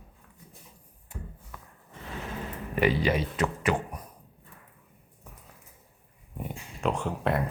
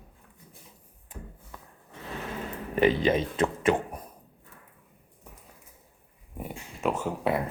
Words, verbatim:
ใหญ่ๆจุกๆนี่โต๊ะเครื่องแป้ง